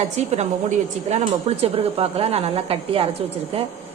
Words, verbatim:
இப்போ நம்ம மூடி வச்சுக்கலாம். நம்ம புளிச்ச பிறகு பார்க்கலாம். நான் நல்லா கட்டி அரைச்சி வச்சிருக்கேன்.